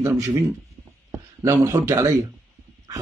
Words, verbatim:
المشرفين لهم الحجة عليا.